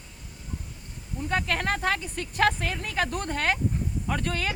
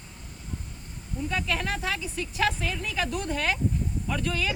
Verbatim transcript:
उनका कहना था कि शिक्षा शेरनी का दूध है और जो एक